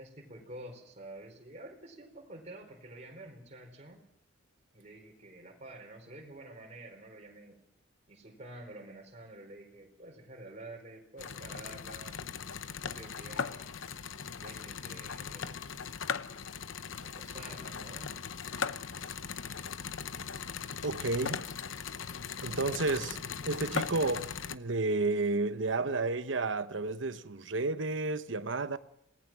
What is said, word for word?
este tipo de cosas, ¿sabes? Y ahorita sí un poco alterado porque lo llamé al muchacho y le dije que la pare, ¿no? Se lo dije de buena manera, no lo llamé insultándolo, amenazándolo, le dije, puedes dejar de hablarle, puedes pararla, creo que ya, dejes de, de, de, de, Ok, entonces este chico le, le habla a ella a través de sus redes, llamadas.